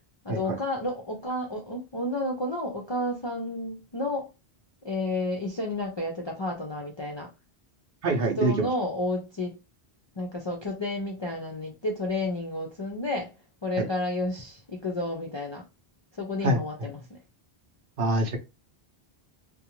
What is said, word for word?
あの、おはいはい。かの、おか、お、お女の子のお母さんの、えー一緒になんかやってたパートナーみたいなはいはい、出て人きました。のお家、なんかそう拠点みたいなのに行ってトレーニングを積んで、これはい。からよし、行くぞみたいな、そこで今終わっはい。てますね。ああ、じゃあ